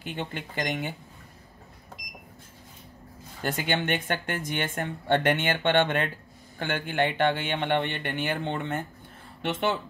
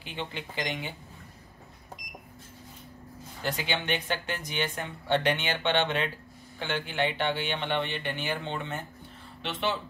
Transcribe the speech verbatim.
की को क्लिक करेंगे। जैसे कि हम देख सकते हैं जीएसएम डेनियर पर अब रेड कलर की लाइट आ गई है, मतलब ये डेनियर मोड में। दोस्तों